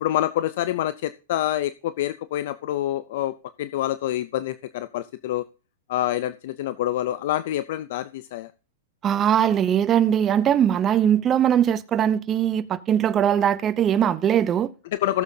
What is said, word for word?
ఇప్పుడు మనకు కొన్నిసారి మన చెత్త ఎక్కువ పేరుకుపోయినప్పుడు ఆహ్, పక్కింటి వాళ్ళతో ఇబ్బందికర పరిస్థితులు ఆహ్, ఇలాంటి చిన్న చిన్న గొడవలు అలాంటివి ఎప్పుడైనా దారి తీసాయా? ఆ! లేదండి. అంటే మన ఇంట్లో మనం చేసుకోవడానికి పక్కింట్లో గొడవల దాకా అయితే ఏమి అవ్వలేదు. అంటే కొన్ని కొన్ని